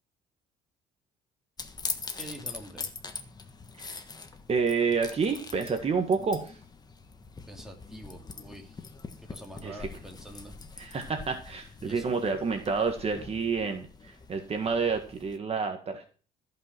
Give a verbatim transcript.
¿Qué dice el hombre? Eh, aquí, pensativo un poco. Pensativo, uy, qué cosa más Es rara que, estoy pensando. es ¿Y que eso? como te había comentado, estoy aquí en el tema de adquirir la tarjeta